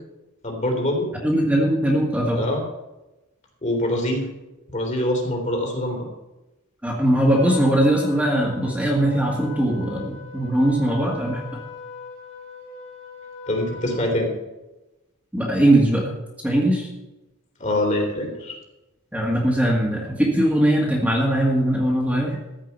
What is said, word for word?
طب برضه بابو. قالوا قالوا قالوا اه طبعا. اه. وبرازيل. برازيل واسمر برضه اسود أمر. آه، ما هو بص، ما هو البرازيل اصلا بقى، بص اي اغنيه فيها عفروتو و- وراموس مع بعض انا بحبها. طب انت بتسمع إيه تاني؟ بقى انجلش بقى، اسمها انجلش. اه، ليه فاكر. يعني عندك مثلا في في اغنيه انا كانت معلقه معايا من زمان أوي وانا صغير،